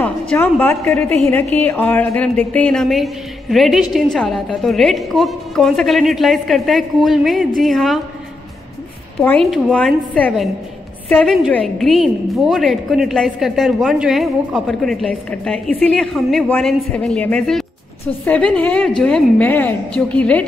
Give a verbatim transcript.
जहाँ हम बात कर रहे थे हिना की, और अगर हम देखते हैं हिना में रेडिश टिंच आ रहा था, तो रेड को कौन सा कलर न्यूट्रलाइज करता है कूल में? जी हाँ, पॉइंट वन सेवन सेवन जो है ग्रीन वो रेड को न्यूट्रलाइज करता है, और वन जो है वो कॉपर को न्यूट्रलाइज करता है, इसीलिए हमने वन एंड सेवन लिया। मैं सो सेवन है जो है मैट, जो कि रेड